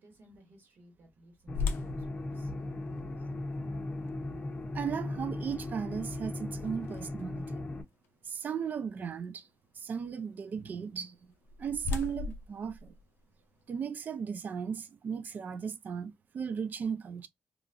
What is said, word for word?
It is in the history that lives inside those walls. I love how each palace has its own personality. Some look grand, some look delicate, and some look powerful. The mix of designs makes Rajasthan feel rich in culture.